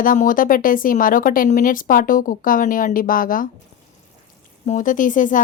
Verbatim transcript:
కదా మూత పెట్టేసి మరొక టెన్ మినిట్స్ పాటు కుక్ అవనివ్వండి. బాగా మూత తీసేసాక